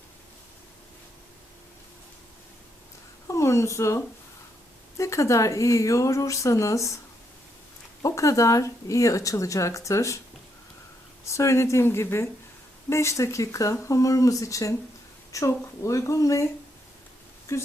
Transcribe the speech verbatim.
Hamurunuzu ne kadar iyi yoğurursanız o kadar iyi açılacaktır. Söylediğim gibi beş dakika hamurumuz için çok uygun ve